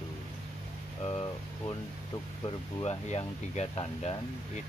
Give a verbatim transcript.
Uh, untuk berbuah yang tiga tandan itu